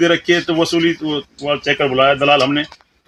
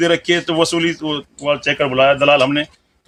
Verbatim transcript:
दे रखी है, तो वसूली चेक कर बुलाया दलाल हमने।